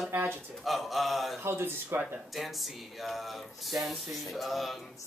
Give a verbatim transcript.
An adjective. Oh, uh... how do you describe that? Dancy, uh... Dancy. Um...